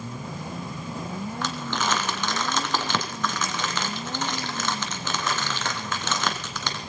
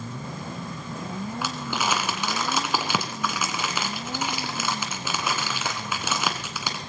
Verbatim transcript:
(no speech)